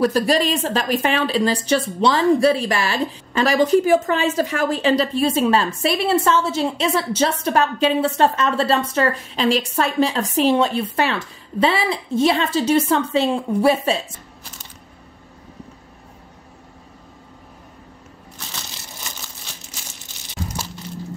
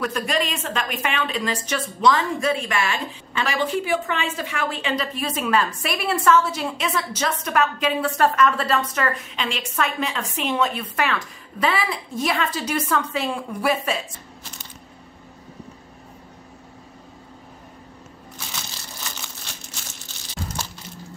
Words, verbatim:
with the goodies that we found in this just one goodie bag, and I will keep you apprised of how we end up using them. Saving and salvaging isn't just about getting the stuff out of the dumpster and the excitement of seeing what you've found. Then you have to do something with it.